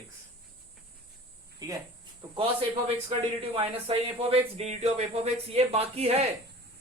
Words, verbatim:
X, ठीक है। तो cos एफ ऑफ एक्स का derivative minus sign F of x, derivative of F of x ये बाकी है,